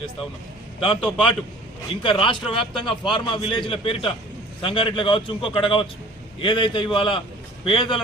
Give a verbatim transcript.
చేస్తా ఉన్నాం. దాంతోపాటు ఇంకా రాష్ట్ర వ్యాప్తంగా ఫార్మా విలేజ్ల పేరిట సంగారెడ్డిలో కావచ్చు, ఇంకొకడ కావచ్చు, ఏదైతే ఇవాళ పేదల